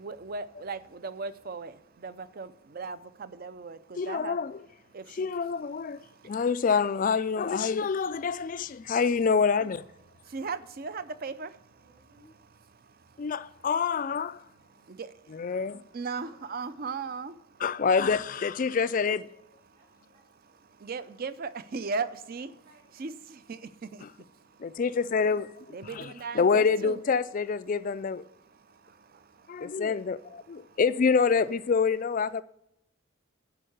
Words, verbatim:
What, what, like the words for it, the vocab, the vocabulary word. She don't know. If she don't know the word. How you say I don't know? How you know? No, but she you, don't know the definitions. How you know what I know? She have. She have the paper. No. Uh. Yeah. yeah. No. Uh huh. Why the the teacher said it? Give give her. Yep. See, she's. The teacher said it. They be doing that the way they too. do tests, they just give them the. They send them. If you know that, if you already know, I could.